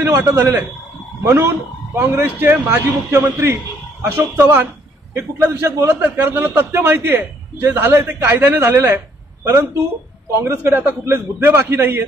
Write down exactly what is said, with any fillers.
वाटप झालेलं आहे म्हणून काँग्रेसचे माजी मुख्यमंत्री अशोक चव्हाण हे कुठल्याच विषयात बोलत नाहीत, कारण त्यांना तथ्य माहिती आहे जे झालंय ते कायद्याने झालेलं आहे. परंतु काँग्रेसकडे आता कुठलेच मुद्दे बाकी नाहीयेत.